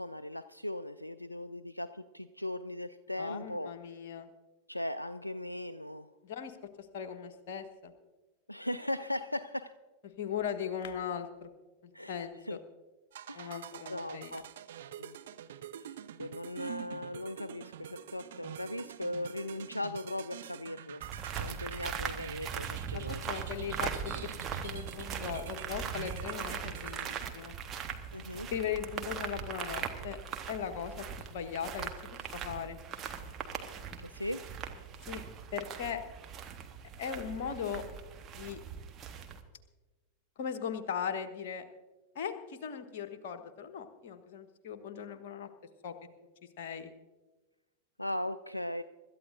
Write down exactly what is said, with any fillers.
una relazione, se io ti devo dedicare tutti i giorni del Mamma tempo, mia. cioè anche meno. Già mi scoccio a stare con me stessa. Figurati con un altro, nel senso, un altro che non sei. Non, non capisco questo, non capisco, ho denunciato proprio Ma tu sono quelli che fanno il pezzettino in un gioco, però le donne non è bellissimo. Scrivere il buongiorno alla buonanotte è la cosa più sbagliata che si possa fare. Sì? Sì, perché è un modo di come sgomitare e dire eh ci sono anch'io, ricordatelo. No, io anche se non ti scrivo buongiorno e buonanotte so che tu ci sei. Ah, ok.